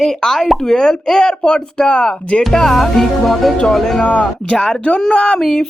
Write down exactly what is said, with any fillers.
এই I twelve এয়ারপডসটা, যেটা ঠিকভাবে চলে না, যার জন্য আমি